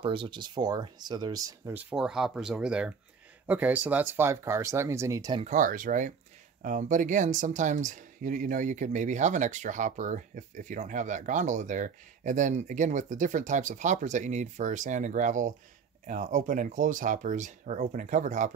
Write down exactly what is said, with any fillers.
hoppers, which is four. So there's there's four hoppers over there. Okay, so that's five cars. So that means I need ten cars, right? Um, but again, sometimes, you, you know, you could maybe have an extra hopper if, if you don't have that gondola there. And then again, with the different types of hoppers that you need for sand and gravel, uh, open and closed hoppers, or open and covered hoppers,